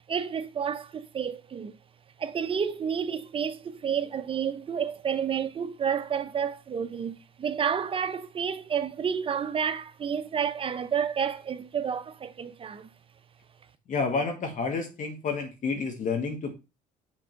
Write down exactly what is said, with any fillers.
It responds to safety. Athletes need space to fail again, to experiment, to trust themselves slowly. Without that space, every comeback feels like another test instead of a second chance. Yeah, one of the hardest thing for an athlete is learning to